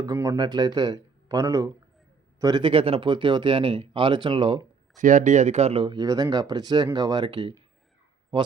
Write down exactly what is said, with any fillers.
యోగ్యంగా ఉన్నట్లయితే పనులు త్వరితగతిన పూర్తి అవుతాయని ఆలోచనలో సిఆర్డీఏ అధికారులు ఈ విధంగా ప్రత్యేకంగా వారికి